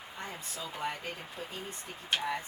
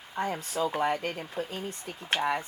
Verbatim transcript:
I am so glad they didn't put any sticky ties